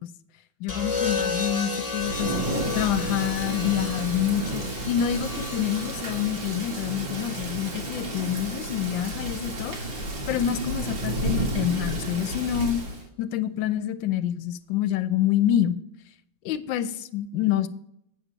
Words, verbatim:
Pues, yo como que más bien sí quiero pues trabajar, viajar mucho. Y no digo que tener hijos sea una impedimento, realmente no. O sea, hay gente que tiene hijos y viaja y hace todo, pero es más como esa parte maternal. O sea, yo sí no, no tengo planes de tener hijos, es como ya algo muy mío. Y pues no.